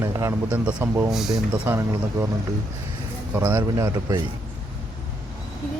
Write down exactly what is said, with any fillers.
കാണുമ്പോൾ ഇതെന്താ സംഭവം, ഇത് എന്താ സാധനങ്ങൾ എന്നൊക്കെ പറഞ്ഞിട്ട് കുറേ നേരം പിന്നെ അവരുടെ പോയി.